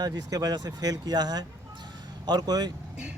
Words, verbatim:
जिसके वजह से फेल किया है और कोई